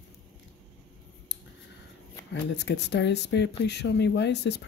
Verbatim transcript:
All right, let's get started. Spirit, please show me, why is this